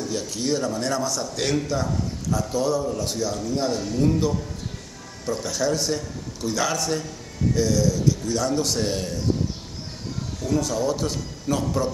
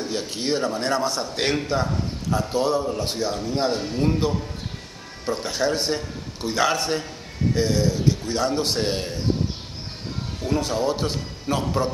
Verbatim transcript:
Desde aquí, de la manera más atenta a toda la ciudadanía del mundo, protegerse, cuidarse, eh, que cuidándose unos a otros nos protegemos.